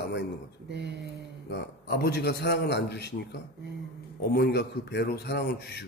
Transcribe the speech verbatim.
남아있는 거죠. 네. 그러니까 아버지가 사랑을 안 주시니까 네. 어머니가 그 배로 사랑을 주시고